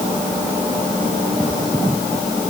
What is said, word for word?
(no speech)